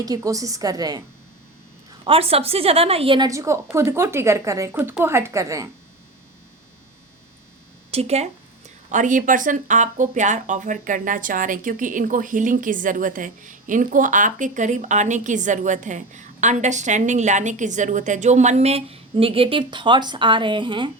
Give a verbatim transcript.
की कोशिश कर रहे हैं और सबसे ज़्यादा ना ये एनर्जी को खुद को ट्रिगर कर रहे हैं, खुद को हर्ट कर रहे हैं, ठीक है। और ये पर्सन आपको प्यार ऑफर करना चाह रहे हैं क्योंकि इनको हीलिंग की ज़रूरत है, इनको आपके करीब आने की ज़रूरत है, अंडरस्टैंडिंग लाने की ज़रूरत है। जो मन में निगेटिव थॉट्स आ रहे हैं